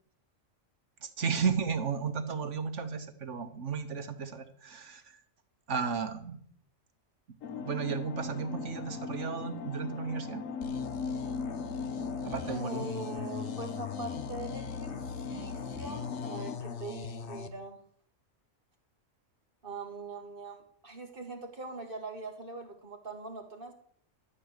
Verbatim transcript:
Sí, un, un tanto aburrido muchas veces, pero muy interesante saber. Ah, bueno, ¿y algún pasatiempo que hayas desarrollado durante la universidad? Aparte del vuelo. Eh, pues aparte del ejercicio, a ver qué te dijera. Am, ñam, ñam. Ay, es que siento que a uno ya la vida se le vuelve como tan monótona